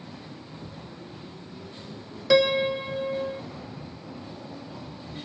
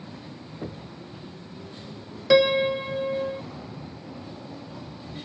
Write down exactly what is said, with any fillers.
(no speech)